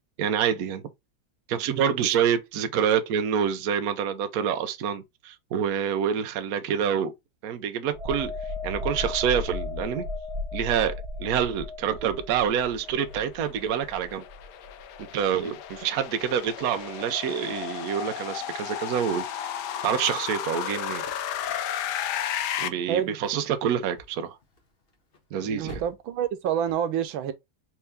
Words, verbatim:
يعني عادي يعني. كان في برضه شوية ذكريات منه، ازاي مدرة ده طلع اصلا و... وايه اللي خلاه كده و... فاهم، بيجيب لك كل يعني كل شخصية في الانمي ليها ليها الكاركتر بتاعها وليها الستوري بتاعتها، بيجيبها لك على جنب. انت مفيش حد كده بيطلع من لا شيء يقول لك انا اسمي كذا كذا وتعرف شخصيته او جاي منين. بي... حلو. بيفصص لك كل حاجة بصراحة، لذيذ مم، يعني. طب كويس والله ان هو بيشرح